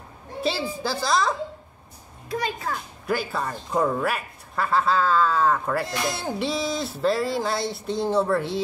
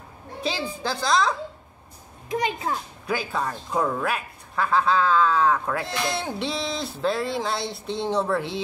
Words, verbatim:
Kids, that's a? Great car. Great car, correct. Ha ha ha, correct again. And this very nice thing over here.